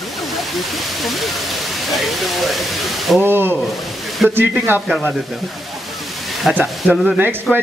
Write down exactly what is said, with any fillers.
ओ तो चीटिंग आप करवा देते हो। अच्छा चलो तो नेक्स्ट क्वेश्चन